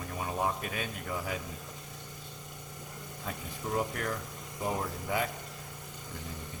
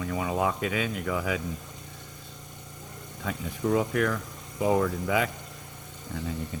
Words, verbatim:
When you want to lock it in, you go ahead and tighten the screw up here, forward and back, and then you can